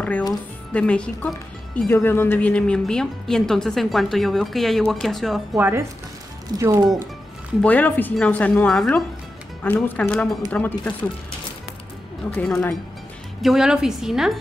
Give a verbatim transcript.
Correos de México y yo veo dónde viene mi envío. Y entonces en cuanto yo veo que ya llegó aquí a Ciudad Juárez, yo voy a la oficina, o sea, no hablo. Ando buscando la otra motita azul. Ok, no la hay. Yo voy a la oficina